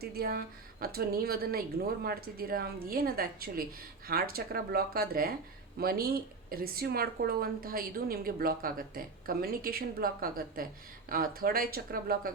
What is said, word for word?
ಇದೆಯಾ ಅಥವಾ ನೀವು ಅದನ್ನು ಇಗ್ನೋರ್ ಮಾಡ್ತಿದ್ದೀರಾ, ಏನದು ಆ್ಯಕ್ಚುಲಿ? ಹಾರ್ಟ್ ಚಕ್ರ ಬ್ಲಾಕ್ ಆದರೆ ಮನಿ ರಿಸೀವ್ ಮಾಡ್ಕೊಳ್ಳುವಂತಹ ಇದು ನಿಮಗೆ ಬ್ಲಾಕ್ ಆಗುತ್ತೆ, ಕಮ್ಯುನಿಕೇಷನ್ ಬ್ಲಾಕ್ ಆಗುತ್ತೆ, ಥರ್ಡ್ ಐ ಚಕ್ರ ಬ್ಲಾಕ್ ಆಗುತ್ತೆ.